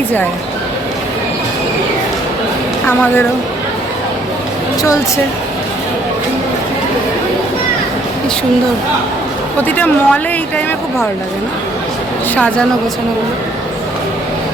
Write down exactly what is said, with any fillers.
যায় আমাদেরও চলছে। কি সুন্দর প্রতিটা মলে এই টাইমে খুব ভালো লাগে না, সাজানো গোছানোগুলো।